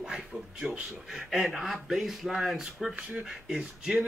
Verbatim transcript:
life of Joseph. And our baseline scripture is Genesis